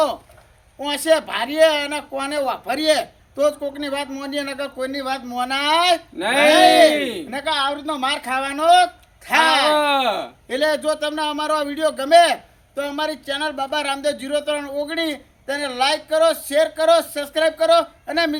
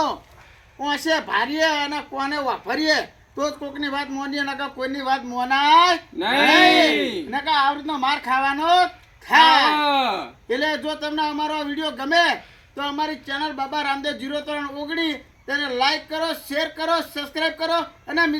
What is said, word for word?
કોસે ભારીએ અને કોને વાપરીએ તો જ કોકની વાત મોનીએ નકર કોઈની વાત મોનાય નહીં નકર આવરીનો માર ખાવાનો થાય એટલે જો તમને અમારો આ વિડીયો ગમે તો અમારી ચેનલ બાબા રામદેવ ઝીરો ત્રણ ઓગણીસ તેને લાઈક કરો, શેર કરો, સબસ્ક્રાઇબ કરો અને